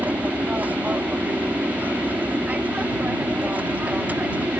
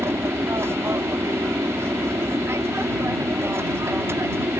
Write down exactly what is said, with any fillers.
(no speech)